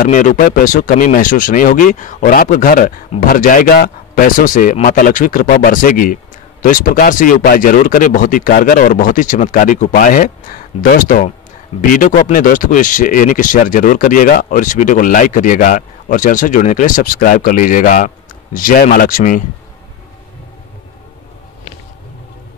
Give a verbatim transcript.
घर में रुपए पैसों कमी महसूस नहीं होगी और आपका घर भर जाएगा, पैसों से माता लक्ष्मी कृपा बरसेगी। तो इस प्रकार से ये उपाय जरूर करें, बहुत ही कारगर और बहुत ही चमत्कारिक उपाय है। दोस्तों वीडियो को अपने दोस्तों को यानी कि शेयर जरूर करिएगा और इस वीडियो को लाइक करिएगा और चैनल से जुड़ने के लिए सब्सक्राइब कर लीजिएगा। जय माँ लक्ष्मी।